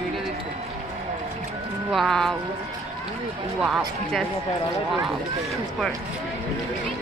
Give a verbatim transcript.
wow wow just super